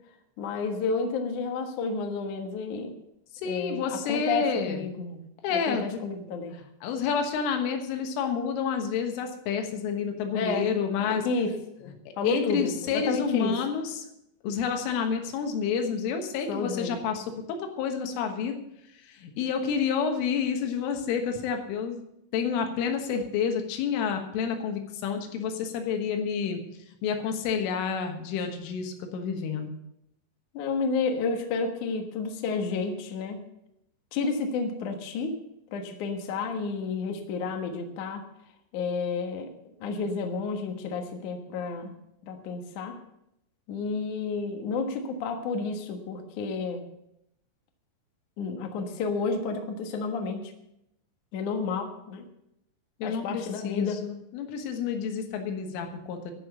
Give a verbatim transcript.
Mas eu entendo de relações, mais ou menos, e Sim, é, acontece você. comigo. E É, acontece comigo também. os relacionamentos eles só mudam às vezes as peças ali no É, tabuleiro, mas isso. Falou entre tudo. seres Exatamente isso. humanos, os relacionamentos são os mesmos. Eu sei que São os você já mesmos. passou por tanta coisa na sua vida e eu queria ouvir isso de você, que você, eu tenho a plena certeza, tinha a plena convicção de que você saberia me, me aconselhar diante disso que eu estou vivendo. Não, mas eu eu espero que tudo se ajeite, né? Tire esse tempo para ti, para te pensar e respirar, meditar. É, às vezes é bom a gente tirar esse tempo para para pensar e não te culpar por isso, porque hum, aconteceu hoje, pode acontecer novamente. É normal, né? Eu Faz não parte da vida. preciso, não preciso me desestabilizar por conta